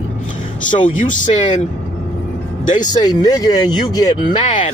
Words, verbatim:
So you saying they say nigga and you get mad.